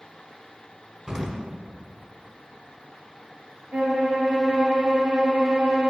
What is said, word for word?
(no speech)